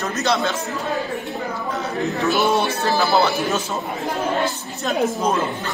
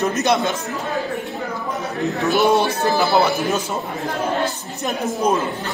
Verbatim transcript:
Tolika merci. Tolo c'est n'a pas battu soutien tout rôle.